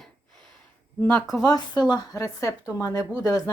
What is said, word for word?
наквасила. Рецепту у мене буде.